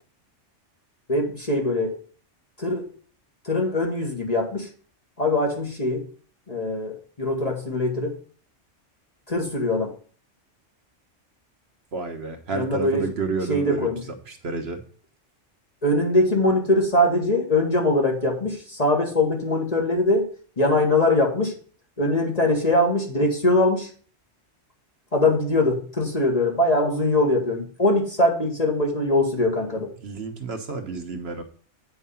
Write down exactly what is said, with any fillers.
Ve şey böyle tır tırın ön yüz gibi yapmış. Abi açmış şeyi e, Euro Truck Simulator'ı. Tır sürüyor adam. Vay be. Her yanında tarafını görüyordum. Şey de üç yüz altmış derece. Önündeki monitörü sadece ön cam olarak yapmış. Sağ ve soldaki monitörleri de yan aynalar yapmış. Önüne bir tane şey almış. Direksiyon almış. Adam gidiyordu. Tır sürüyordu öyle. Bayağı uzun yol yapıyor. on iki saat bilgisayarın başında yol sürüyor kanka adam. Linkini atsana bir izleyeyim ben o.